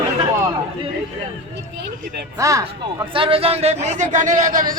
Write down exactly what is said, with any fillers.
ఒకసారి మ్యూజిక్ కానీ